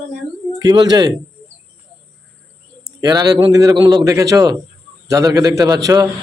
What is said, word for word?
কি বলছে? এর আগে কোনদিন এরকম লোক দেখেছো যাদেরকে দেখতে পাচ্ছ?